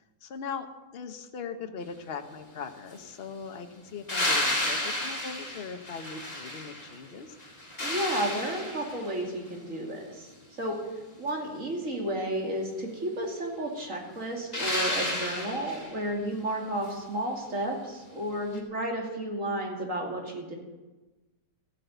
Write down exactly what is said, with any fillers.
So now, is there a good way to track my progress so I can see if I'm getting closer to my goals or if I need to maybe make changes? Yeah, there are a couple ways you can do this. So, one easy way is to keep a simple checklist or a journal where you mark off small steps or you write a few lines about what you did.